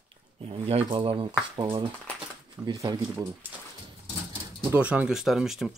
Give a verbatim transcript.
Yəni yay ballarla qış balları bir fərqi budur. Bu dovşanı göstərmişdim.